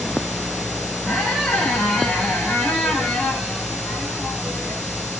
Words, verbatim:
(no speech)